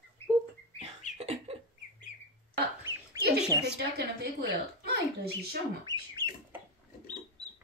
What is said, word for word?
You just picked up in a big world. Why does you so much?